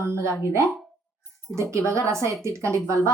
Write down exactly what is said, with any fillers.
ತಣ್ಣಗಾಗಿದೆ. ಇದಕ್ಕೆ ಇವಾಗ ರಸ ಎತ್ತಿಟ್ಕೊಂಡಿದ್ವಲ್ವಾ